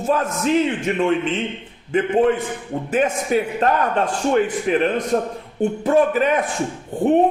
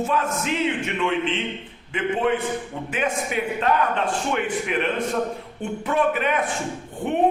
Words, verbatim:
O vazio de Noemi, depois o despertar da sua esperança, o progresso rumo